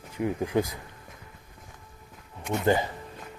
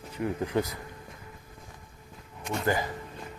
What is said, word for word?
Чуєте, щось гуде.